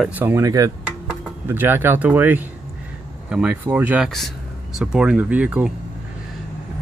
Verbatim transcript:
Right, so I'm gonna get the jack out the way. Got my floor jacks supporting the vehicle.